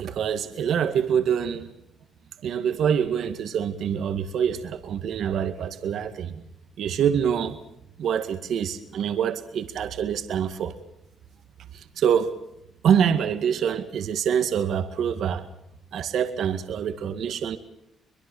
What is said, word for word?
because a lot of people don't, you know, before you go into something or before you start complaining about a particular thing, you should know what it is. I mean, what it actually stands for. So, online validation is a sense of approval, acceptance, or recognition